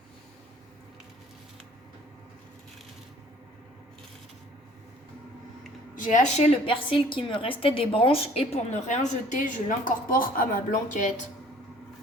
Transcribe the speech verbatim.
J'ai haché le persil qui me restait des branches et pour ne rien jeter, je l'incorpore à ma blanquette.